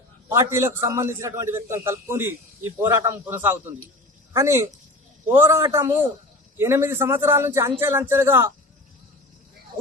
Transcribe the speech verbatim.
పార్టీలకు సంబంధించినటువంటి వ్యక్తులను కలుపుకొని ఈ పోరాటం కొనసాగుతుంది. కానీ పోరాటము ఎనిమిది సంవత్సరాల నుంచి అంచెలంచెలుగా